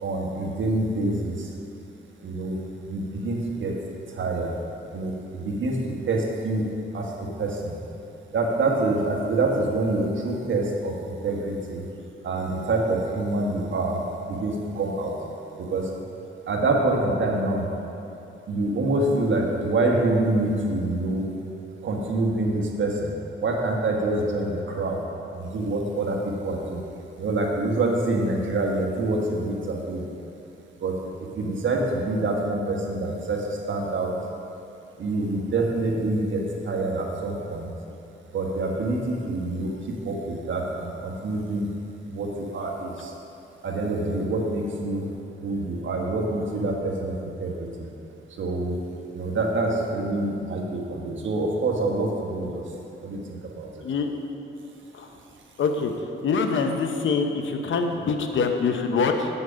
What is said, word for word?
on a daily basis, you know, you begin to get tired. You know, it begins to test you as a person. That that is I feel that is when your true test of integrity and the type of human you are begins to come out. Because at that point in time now, you almost feel like, do I really need to, you know, continue being this person? Why can't I just join the crowd and do what other people are doing? You know, like we usually say in Nigeria, you do what your mates are doing. But if you decide to be that one person that decides to stand out, you definitely get tired at some point. But the ability to, you know, keep up with that and continue doing what you are is, at the end of the day, what makes you who you are, what makes you that person of integrity. So, you know, that, that's really my take on it. So, of course, I'd love to know what you think about it. Mm. Okay. You know, there's this saying, if you can't beat them, you should what?